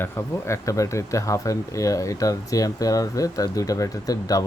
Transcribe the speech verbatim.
দেখাবো। একটা ব্যাটারিতে হাফ অ্যাম্প, এটার যে অ্যাম্পিয়ার আসবে তার দুইটা ব্যাটারিতে ডাবল